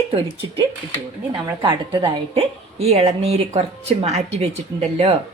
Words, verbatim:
തൊലിച്ചിട്ട് ഇട്ടു. ഇനി നമ്മൾക്ക് അടുത്തതായിട്ട് ഈ ഇളനീര് കുറച്ച് മാറ്റി വെച്ചിട്ടുണ്ടല്ലോ,